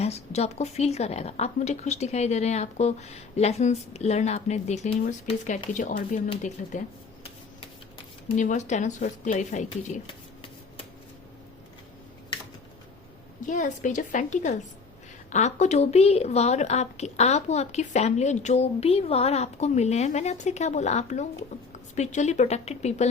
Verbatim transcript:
जो आपको फील कराएगा। आप मुझे खुश दिखाई दे रहे हैं, आपको लेसन्स लर्न आपने देख लिया। यूनिवर्स प्लीज गाइड कीजिए, और भी हम लोग देख लेते हैं। Universe ten of swords clarify कीजिए। Yes, page of pentacles. आपको जो भी वार आपकी आप हो, आपकी फैमिली हो, जो भी वार आपको मिले हैं, मैंने आपसे क्या बोला, आप लोग स्पिरिचुअली प्रोटेक्टेड पीपल